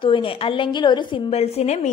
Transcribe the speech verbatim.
വസ്തുവിന് അല്ലെങ്കിൽ ഒരു സിമ്പിൾസിന്